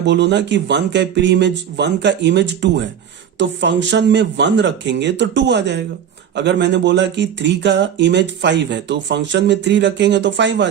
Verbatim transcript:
बोलो ना कि वन का प्री इमेज वन का इमेज टू है तो फंक्शन में वन रखेंगे तो टू आ जाएगा। अगर मैंने बोला कि थ्री का इमेज फाइव है तो फंक्शन में थ्री रखेंगे तो फाइव आ